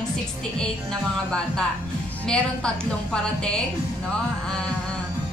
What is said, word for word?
sixty-eight na mga bata. Meron tatlong parating, no? Uh,